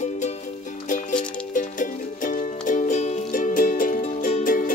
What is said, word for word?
(no speech)